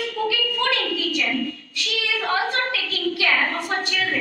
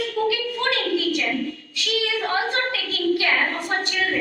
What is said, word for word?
cooking food in kitchen. She is also taking care of her children.